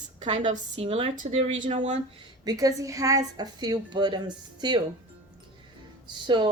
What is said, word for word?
kind of similar to the original one because it has a few buttons still. So